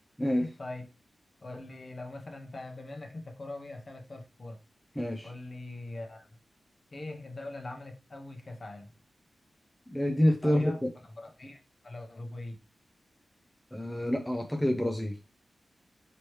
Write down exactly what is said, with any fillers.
ماشي. طيب قول لي لو مثلا انت بما انك انت كروي اسالك سؤال في الكوره. قول ماشي. لي آه، ايه الدوله اللي عملت اول كاس عالم؟ اديني اختيارات ايطاليا بقى. ولا البرازيل ولا اوروجواي؟ آه لا، اعتقد البرازيل.